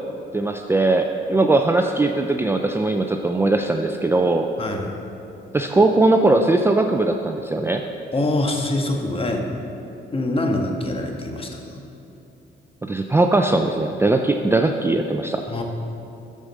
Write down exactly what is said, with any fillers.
出まして、今こう話聞いてる時に私も今ちょっと思い出したんですけど、はい。私高校の頃吹奏楽部だったんですよね。ああ、吹奏楽部、はい。うん、何の楽器やられていましたか？私パーカッションですね。打楽器、打楽器やってました。あ、